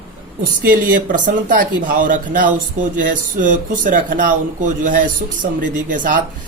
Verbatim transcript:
उसके लिए प्रसन्नता की भाव रखना, उसको जो है खुश रखना, उनको जो है सुख समृद्धि के साथ